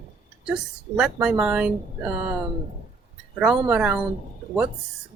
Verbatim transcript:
just let my mind um, roam around what's